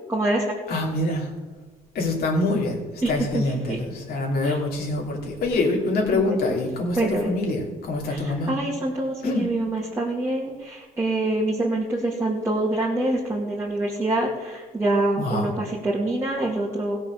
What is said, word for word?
como debe ser. Ah, mira. Eso está muy bien, está excelente, Luz. Ahora me alegro muchísimo por ti. Oye, una pregunta, ¿y cómo está tu Cuéntame. familia? ¿Cómo está tu mamá? Ay, están todos bien, mi mamá está bien, eh, mis hermanitos están todos grandes, están en la universidad, ya uno Wow. casi termina, el otro